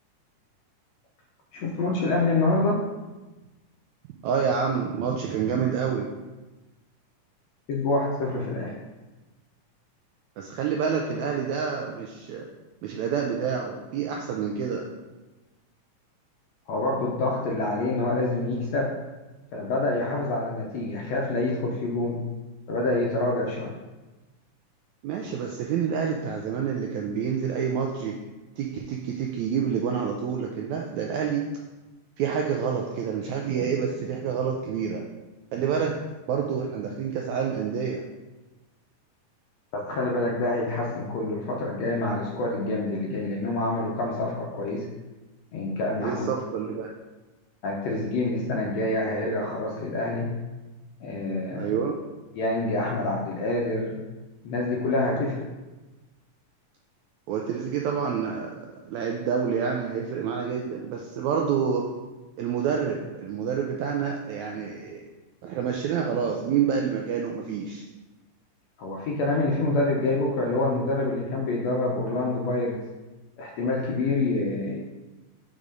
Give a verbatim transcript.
شفت ماتش الاهلي النهارده؟ اه يا عم، الماتش كان جامد قوي. كسبوا واحد صفر في الاهلي. بس خلي بالك الاهلي ده مش مش الاداء بتاعه في احسن من كده. هو برضه الضغط اللي عليه ان هو لازم يكسب، فبدأ يحافظ على النتيجة، خاف لا يدخل فيه جون، فبدأ يتراجع شوية. ماشي، بس فين الاهلي بتاع زمان اللي كان بينزل اي ماتش تيكي تيكي تيكي يجيب الاجوان على طول؟ لكن لا، ده الاهلي في حاجه غلط كده، أنا مش عارف هي ايه، بس في حاجه غلط كبيره. خلي بالك برضه احنا داخلين كاس عالم انديه. بس خلي بالك ده هيتحسن كله الفترة الجاية مع السكواد الجامد اللي جاي، لأنهم عملوا كام صفقة كويسة. إن كان ايه عندك الصفقه اللي بقى؟ تريزيجيه من السنة الجاية هيرجع خلاص للأهلي. آه، ايوه. يانج، أحمد عبد القادر، الناس دي كلها هتفرق. هو تريزيجيه طبعا لعيب دولي، يعني هيفرق معانا جدا، بس برضه المدرب المدرب بتاعنا يعني احنا مشيناه خلاص، مين بقى اللي مكانه؟ مفيش. هو في كلام إن في مدرب جاي بكرة، اللي هو المدرب اللي كان بيدرب أورلاندو بايرتس، احتمال كبير